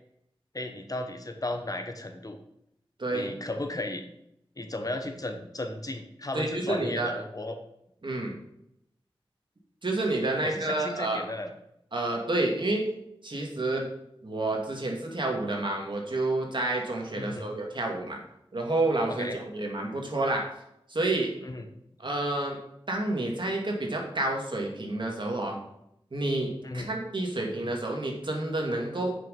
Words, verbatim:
哎，你到底是到哪一个程度？你对可不可以？你怎么样去增增进？他们对，就是是专业的，你的，我嗯。就是你的那我是相信这点个呃的。呃，对，因为其实我之前是跳舞的嘛，我就在中学的时候嗯有跳舞嘛，然后老师，OK，讲也蛮不错啦，所以嗯呃，当你在一个比较高水平的时候哦，你嗯看低水平的时候，你真的能够